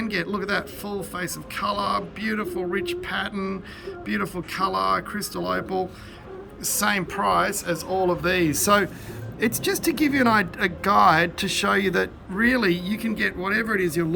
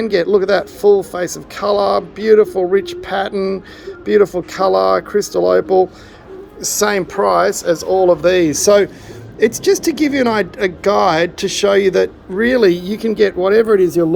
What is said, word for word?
And get, look at that full face of colour, beautiful rich pattern, beautiful colour, crystal opal, same price as all of these. So it's just to give you an, a guide to show you that really you can get whatever it is you're looking